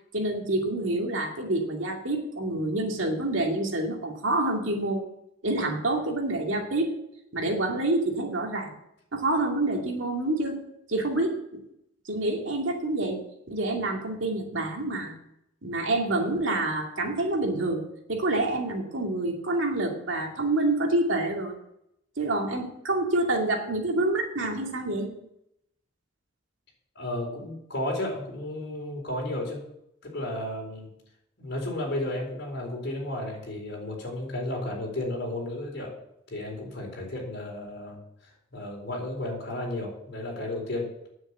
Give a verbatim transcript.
cho nên chị cũng hiểu là cái việc mà giao tiếp con người, nhân sự, vấn đề nhân sự nó còn khó hơn chuyên môn. Để làm tốt cái vấn đề giao tiếp mà để quản lý, chị thấy rõ ràng nó khó hơn vấn đề chuyên môn, đúng chưa? Chị không biết, chị nghĩ em chắc cũng vậy. Bây giờ em làm công ty Nhật Bản mà mà em vẫn là cảm thấy nó bình thường, thì có lẽ em là một con người có năng lực và thông minh, có trí tuệ rồi. Chứ còn em không chưa từng gặp những cái vướng mắc nào hay sao vậy? Ờ, cũng có chứ, cũng có nhiều chứ. Tức là nói chung là bây giờ em cũng đang làm công ty nước ngoài này, thì ờ, một trong những cái rào cản đầu tiên đó là ngôn ngữ chị ạ. Thì em cũng phải cải thiện ờ, ờ, ngoại ngữ của em khá là nhiều, đấy là cái đầu tiên.